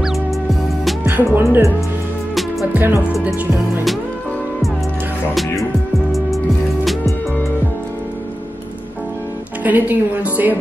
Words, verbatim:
I wonder what kind of food that you don't like. From you? Yeah. Anything you want to say about